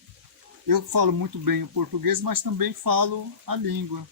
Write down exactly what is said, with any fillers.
Eu falo muito bem o português, mas também falo a língua.